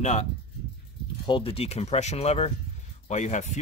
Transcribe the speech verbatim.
nut hold the decompression lever while you have fuel.